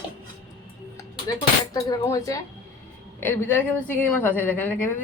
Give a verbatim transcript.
দেখুন একটা কিরকম হয়েছে, এর ভিতরে কিন্তু চিংড়ি মাছ আছে, দেখেন।